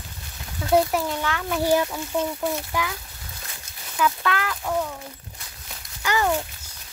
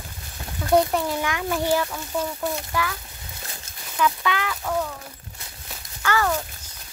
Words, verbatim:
Nakita nyo na, mahirap ang pumunta sa paod. Out!